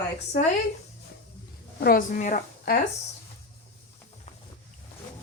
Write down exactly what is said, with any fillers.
ікс ель, розмір ес.